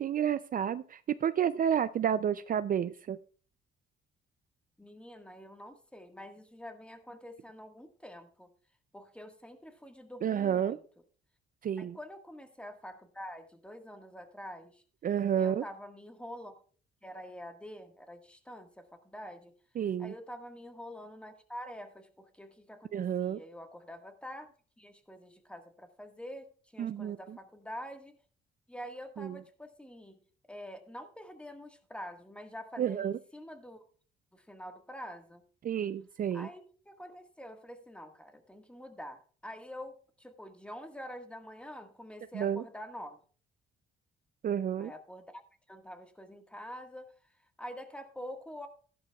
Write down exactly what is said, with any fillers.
Que engraçado. E por que será que dá dor de cabeça? Menina, eu não sei, mas isso já vem acontecendo há algum tempo, porque eu sempre fui de dormir Aham, muito. Aí, sim. quando eu comecei a faculdade, dois anos atrás, eu Aham, estava me enrolando, que era E A D, era a distância, a faculdade. Aí sim. eu estava me enrolando nas tarefas, porque o que que Aham, acontecia? Eu acordava tarde, tinha as coisas de casa para fazer, tinha as coisas da uhum, faculdade, e aí eu estava, sim. tipo assim, é, não perdendo os prazos, mas já fazendo em Aham, cima do, do final do prazo. sim, sei. Aí, o que aconteceu? Eu falei assim, não, cara, eu tenho que mudar. Aí eu, tipo, de onze horas da manhã, comecei a Aham, acordar nove. Aí aham, acordava, adiantava as coisas em casa. Aí daqui a pouco